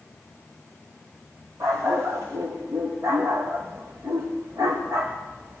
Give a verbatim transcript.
(no speech)